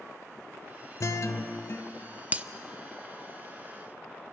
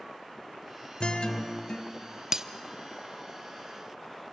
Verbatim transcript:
(no speech)